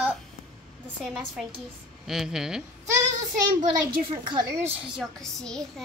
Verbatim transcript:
Uh, the same as Frankie's. Mm-hmm. So they're the same, but like different colors, as y'all can see.